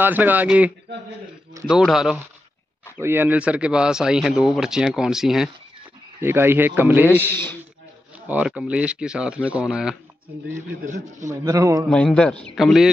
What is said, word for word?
हाथ लगा के दो उठा लो। तो ये अनिल सर के पास आई हैं दो पर्चियाँ, कौन सी हैं? एक आई है कमलेश, और कमलेश के साथ में कौन आया? महेंद्र। कमलेश